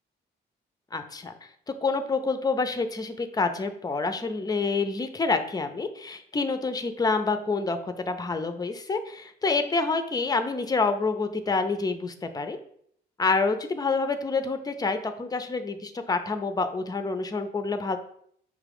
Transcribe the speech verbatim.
আচ্ছা। তো কোনো প্রকল্প বা স্বেচ্ছাসেবী কাজের পর আসলে লিখে রাখি আমি, কি নতুন শিখলাম বা কোন দক্ষতাটা ভালো হইছে। তো এতে হয় কি আমি নিজের অগ্রগতিটা নিজেই বুঝতে পারি। আর যদি ভালোভাবে তুলে ধরতে চাই তখন কি আসলে নির্দিষ্ট কাঠামো বা উদাহরণ অনুসরণ করলে ভালো?